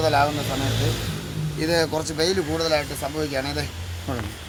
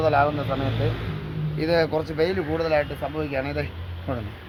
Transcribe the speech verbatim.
കൂടുതലാകുന്ന സമയത്ത് ഇത് കുറച്ച് വെയിൽ കൂടുതലായിട്ട് സംഭവിക്കുകയാണ്. ഇത്